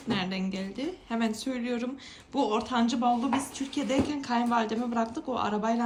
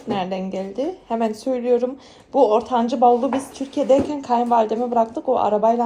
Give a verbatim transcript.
Nereden geldi? Hemen söylüyorum. Bu ortancı bavulu biz Türkiye'deyken kayınvalideme bıraktık. O arabayla